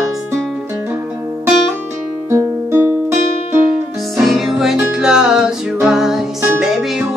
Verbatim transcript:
See you when you close your eyes. Maybe you